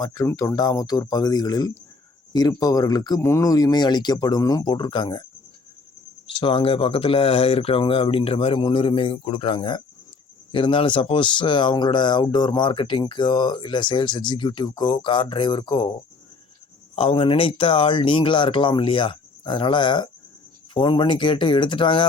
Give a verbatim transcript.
மற்றும் தொண்டாமுத்தூர் பகுதிகளில் இருப்பவர்களுக்கு முன்னுரிமை அளிக்கப்படும்னு போட்டிருக்காங்க. ஸோ அங்கே பக்கத்தில் இருக்கிறவங்க அப்படின்ற மாதிரி முன்னுரிமை கொடுக்குறாங்க. இருந்தாலும் சப்போஸ் அவங்களோட அவுட்டோர் மார்க்கெட்டிங்க்கோ இல்லை சேல்ஸ் எக்ஸிக்யூட்டிவ்க்கோ கார் டிரைவருக்கோ அவங்க நினைத்த ஆள் நீங்களாக இருக்கலாம் இல்லையா? அதனால் ஃபோன் பண்ணி கேட்டு எடுத்துட்டாங்க